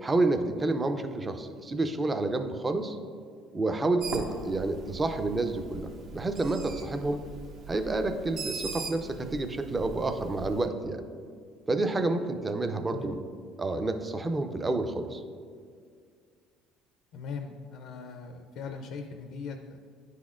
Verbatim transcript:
حاول إنك تتكلم معاهم بشكل شخصي، سيب الشغل على جنب خالص، وحاول ت يعني تصاحب الناس دي كلّها، بحيث لمّا أنت تصاحبهم هيبقى لك الثقة في نفسك هتيجي بشكل أو بآخر مع الوقت يعني. فدي حاجة ممكن تعملها برضه آه، إنك تصاحبهم في الأول خالص. تمام، أنا فعلًا شايف إن ديّة